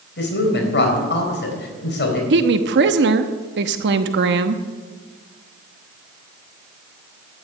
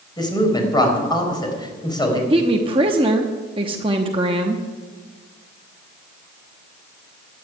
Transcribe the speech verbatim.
This movement brought the opposite, and so they. Keep me prisoner? Exclaimed Graham.